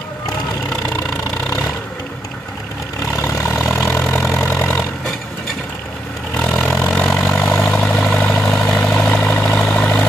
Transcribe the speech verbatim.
(no speech)